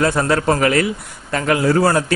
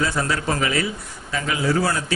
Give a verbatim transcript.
சில சந்தர்ப்பங்களில் தங்கள் நிறுவனத்தின்